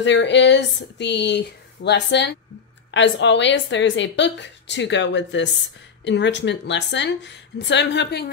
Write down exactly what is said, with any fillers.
There is the lesson. As always, there is a book to go with this enrichment lesson, and so I'm hoping